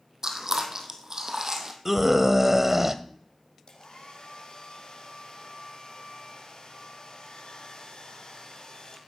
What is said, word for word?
Ugh.